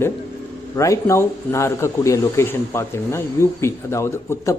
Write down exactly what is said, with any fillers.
right now நான் இருக்கக்கூடிய location பார்த்தீங்கன்னா யூபி, அதாவது உத்தர